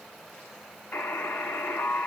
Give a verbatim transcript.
(no speech)